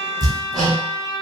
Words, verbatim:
(no speech)